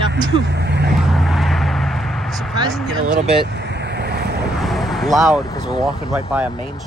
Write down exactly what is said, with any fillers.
Surprisingly, get a little bit loud because we're walking right by a main street.